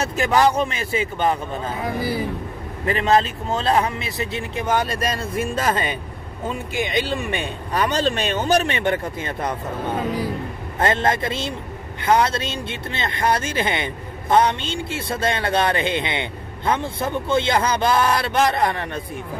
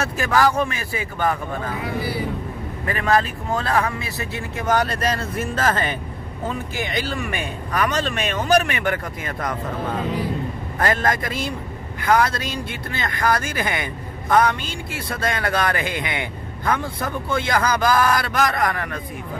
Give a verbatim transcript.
के बागों में से एक बाग बना। मेरे मालिक मौला हम में से जिनके वालिदैन जिंदा हैं उनके इल्म में, अमल में, उम्र में बरकतें अता फरमा। अल्लाह करीम हाज़रीन जितने हाजिर हैं आमीन की सदाएं लगा रहे हैं, हम सबको यहाँ बार बार आना नसीब।